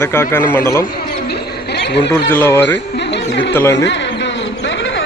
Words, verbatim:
కాకాని మండలం గుంటూరు జిల్లా వారి గిత్తలండి.